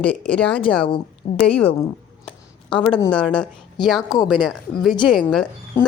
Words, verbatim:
രാജാവും ദൈവവും. അവിടെ നിന്നാണ് യാക്കോബിന് വിജയങ്ങൾ